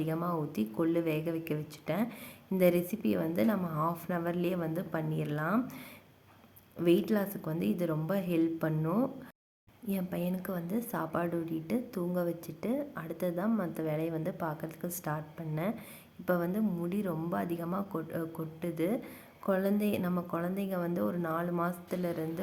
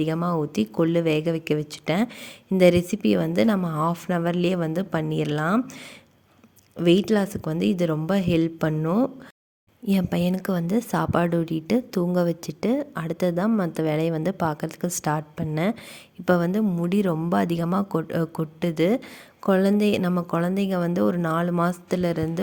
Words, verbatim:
அதிகமாக ஊற்றி கொள்ளு வேக வைக்க வச்சுட்டேன். இந்த ரெசிபியை வந்து நம்ம ஹாஃப் அன் ஹவர்லேயே வந்து பண்ணிடலாம். வெயிட் லாஸுக்கு வந்து இது ரொம்ப ஹெல்ப் பண்ணும். என் பையனுக்கு வந்து சாப்பாடு ஊட்டிட்டு தூங்க வச்சுட்டு அடுத்தது தான் மற்ற வேலையை வந்து பார்க்குறதுக்கு ஸ்டார்ட் பண்ணேன். இப்போ வந்து முடி ரொம்ப அதிகமாக கொட் கொட்டுது. குழந்தை நம்ம குழந்தைங்க வந்து ஒரு நாலு மாதத்துலேருந்து